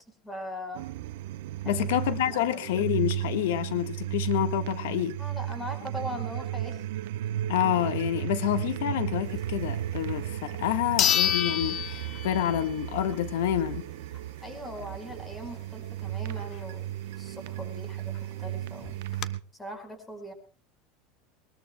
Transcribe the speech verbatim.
ف بس الكوكب ده عايز اقولك خيالي مش حقيقي، عشان ما تفتكريش ان هو كوكب حقيقي. اه لا انا عارفه طبعا ان هو خيال. اه يعني بس هو في فعلا كواكب كده فرقها غير يعني، غير على الارض تماما. ايوه وعليها الايام مختلفه تماما، والصبح والليل حاجات مختلفه، بصراحه حاجات فظيعه.